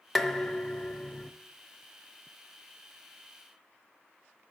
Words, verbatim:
(no speech)